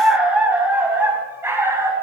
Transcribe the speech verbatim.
(no speech)